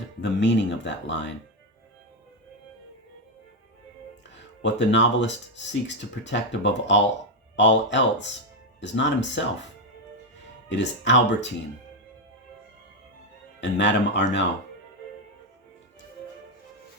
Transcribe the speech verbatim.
the meaning of that line. What the novelist seeks to protect above all, all else is not himself. It is Albertine and Madame Arnaud.